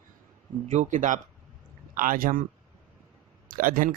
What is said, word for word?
जो किताब आज हम अध्ययन